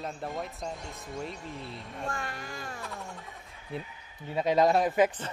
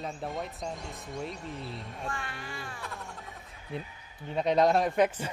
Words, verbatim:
And the white sand is waving at wow. you. Hindi, hindi na kailangan ng effects.